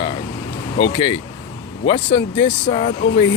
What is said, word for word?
Okay, what's on this side over here?